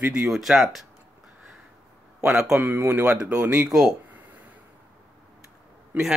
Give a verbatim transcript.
video chat wana comme muni wadde do ni ko